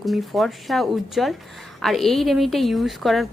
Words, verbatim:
তুমি ফর্সা উজ্জ্বল। আর এই রেমেডিটা ইউজ করার